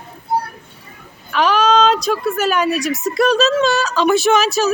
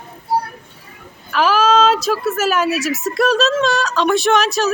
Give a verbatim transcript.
Aa, çok güzel anneciğim. Sıkıldın mı? Ama şu an çalışıyor.